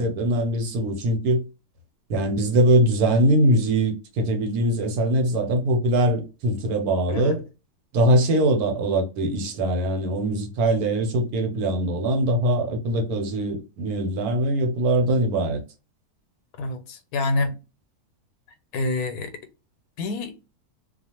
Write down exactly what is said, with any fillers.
sebeplerinden birisi bu. Çünkü yani bizde böyle düzenli müziği tüketebildiğimiz eserlerin hepsi zaten popüler kültüre bağlı. Evet. Daha şey oda- odaklı işler, yani o müzikal değeri çok geri planda olan daha akılda kalıcı melodiler ve yapılardan ibaret. Evet. Yani e, bir